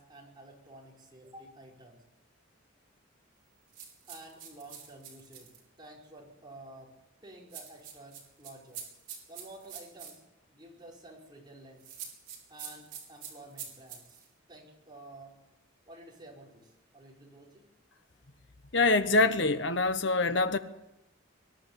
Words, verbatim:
and electronic safety items and long-term usage. Thanks for uh, paying the extra larger. The local items give the self-reliance and employment brands. Thank. Uh, what did you say about this? Are you agree, Roji? Yeah, exactly. And also, end of the